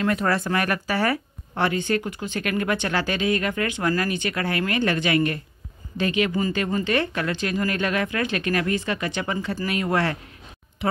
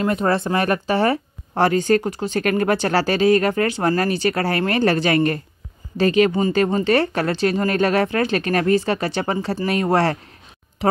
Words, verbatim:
में थोड़ा समय लगता है और इसे कुछ कुछ सेकंड के बाद चलाते रहिएगा फ्रेंड्स, वरना नीचे कढ़ाई में लग जाएंगे। देखिए भूनते भूनते कलर चेंज होने लगा है फ्रेंड्स, लेकिन अभी इसका कच्चापन खत्म नहीं हुआ है।